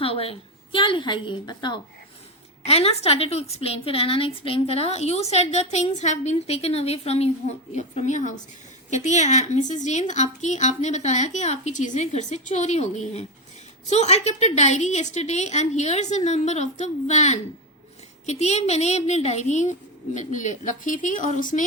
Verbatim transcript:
हुआ है, क्या लिखा है ये बताओ। एना स्टार्टेड टू एक्सप्लेन, फिर एना ने एक्सप्लेन करा। You said the things have been taken away from you from your house. कहती है मिसेस जेम्स आपकी आपने बताया कि आपकी चीजें घर से चोरी हो गई हैं। सो I kept a diary yesterday and here's the number of the van. कहती है मैंने अपनी डायरी रखी थी और उसमें